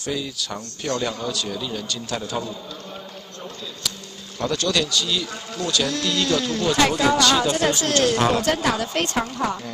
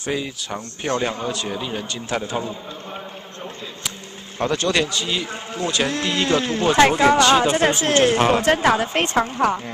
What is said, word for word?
非常漂亮而且令人惊叹的套路。好的，九点七，目前第一个突破九点七的分数就是他了。果真打得非常好。嗯